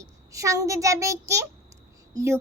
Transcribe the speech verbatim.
সঙ্গে যাবে কে?